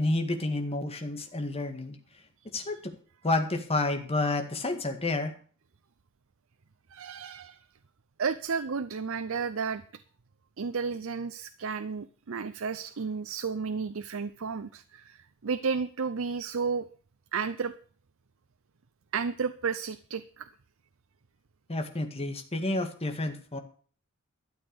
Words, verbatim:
inhibiting emotions and learning. It's hard to quantify, but the signs are there. It's a good reminder that intelligence can manifest in so many different forms. We tend to be so anthrop- anthropocentric. Definitely. Speaking of different forms,